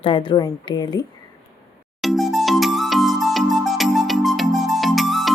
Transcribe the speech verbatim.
ಇದ್ರು ಎಂಟ್ರಿಯಲ್ಲಿ.